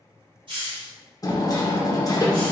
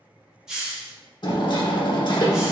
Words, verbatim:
(no speech)